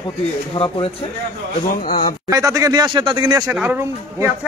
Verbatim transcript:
ক্ষতি ধরা পড়েছে এবং তাদেরকে নিয়ে আসেন তাদেরকে নিয়ে আসেন আরো রুম কি আছে